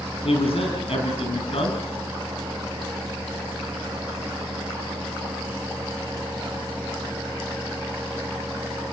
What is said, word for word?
they resent everything we've done.